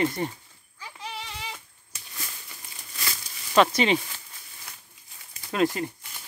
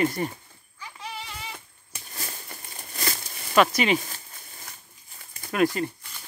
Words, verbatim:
Sini. Tot sini. Sini sini.